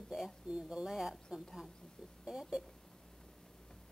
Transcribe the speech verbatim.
used to ask me in the lab sometimes, he says, Patrick,